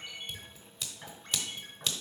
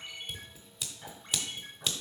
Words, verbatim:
(no speech)